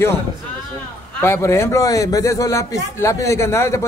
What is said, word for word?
Por ejemplo, en vez de esos lápiz, lápiz de canal,